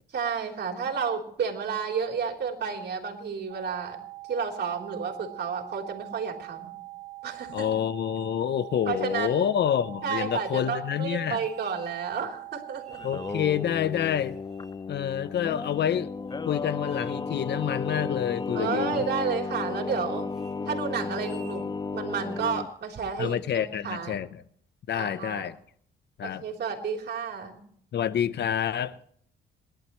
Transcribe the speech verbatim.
ใช่ค่ะถ้าเราเปลี่ยนเวลาเยอะแยะเกินไปอย่างเงี้ยบางทีเวลาที่เราซ้อมหรือว่าฝึกเขาอ่ะเขาจะไม่ค่อยอยากทำ อ๋อโอ้โห เพราะฉะนั้นใช่อย่างกับคนเลค่ะจะต้องยนะเนี่ย รีบไปก่อนแล้ว โอเค ได้ได้เออก็เอาไว้คุยกันวันหลังอีกทีนะมันมากเลยคุยเอ้กับหญิงยได้เลยค่ะแล้วเดี๋ยวถ้าดูหนังอะไรหนุกๆมันๆก็มาแชร์ให้เอามาแชร์หญิงด้วยนะคะกันมาแชร์กันได้ได้ได้โอเคครับสวัสดีค่ะสวัสดีครับ